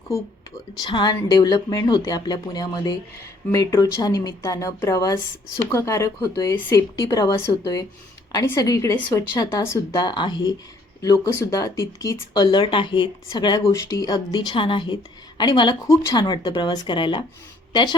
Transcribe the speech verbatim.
खूप छान डेव्हलपमेंट होते आपल्या पुण्यामध्ये. मेट्रोच्या निमित्तानं प्रवास सुखकारक होतो आहे, सेफ्टी प्रवास होतो आहे आणि सगळीकडे स्वच्छतासुद्धा आहे. लोकंसुद्धा तितकीच अलर्ट आहेत. सगळ्या गोष्टी अगदी छान आहेत आणि मला खूप छान वाटतं प्रवास करायला. त्याच्या